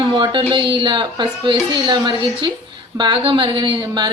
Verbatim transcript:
వాటర్లో ఇలా పసుపు వేసి ఇలా మరిగించి బాగా మరగని